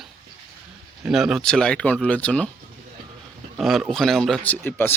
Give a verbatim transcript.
এনার হচ্ছে লাইট কন্ট্রোলের জন্য। আর ওখানে আমরা হচ্ছে এই পাশে